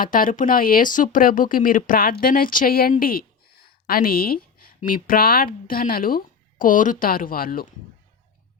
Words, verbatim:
ఆ తరపున యేసు ప్రభుకి మీరు ప్రార్థన చేయండి అని మీ ప్రార్థనలు కోరుతారు వాళ్ళు.